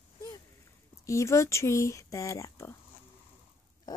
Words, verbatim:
Evil tree, bad apple.